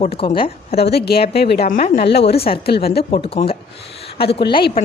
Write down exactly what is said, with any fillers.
போட்டுக்கோங்க. அதாவது கேப்பே விடாமல் நல்ல ஒரு சர்க்கிள் வந்து போட்டுக்கோங்க. அதுக்குள்ளே இப்போ